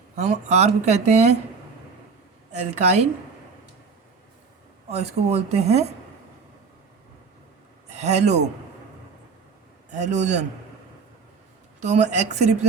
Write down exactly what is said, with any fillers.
हम आर को कहते हैं एल्काइल और इसको बोलते हैं हेलो हेलोजन। तो हम एक्स से रिप्रेजेंट